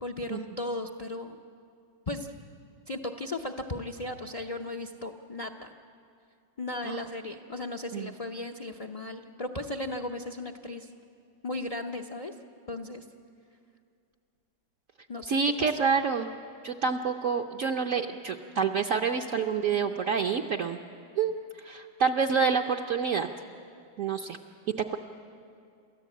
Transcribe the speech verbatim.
volvieron todos, pero pues siento que hizo falta publicidad, o sea, yo no he visto nada, nada en la serie, o sea, no sé si le fue bien, si le fue mal, pero pues Selena Gómez es una actriz muy grande, ¿sabes? Entonces, no sé qué Sí, qué pasó. raro. Yo tampoco, yo no le, yo tal vez habré visto algún video por ahí, pero tal vez lo de la oportunidad, no sé. ¿Y te acuerdas?